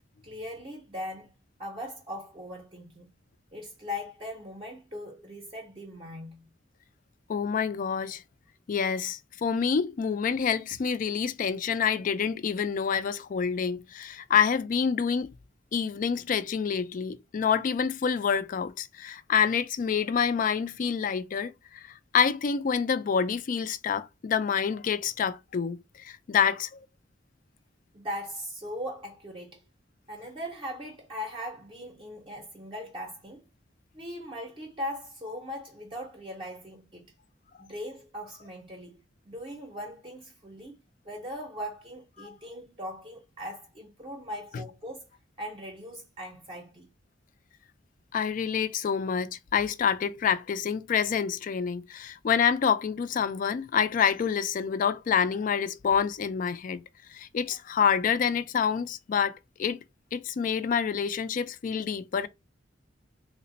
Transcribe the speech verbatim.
clearly than hours of overthinking. It's like the moment to reset the mind. Oh my gosh. Yes. For me, movement helps me release tension I didn't even know I was holding. I have been doing evening stretching lately, not even full workouts, and it's made my mind feel lighter. I think when the body feels stuck, the mind gets stuck too. That's That's so accurate. Another habit I have been in a single tasking. We multitask so much without realizing it. Drains us mentally. Doing one thing fully, whether working, eating, talking, has improved my focus and reduced anxiety. I relate so much. I started practicing presence training. When I'm talking to someone, I try to listen without planning my response in my head. It's harder than it sounds, but it it's made my relationships feel deeper.